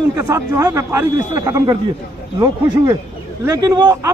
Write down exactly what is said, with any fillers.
उनके साथ जो है व्यापारिक रिश्ते खत्म कर दिए, लोग खुश हुए, लेकिन वो अब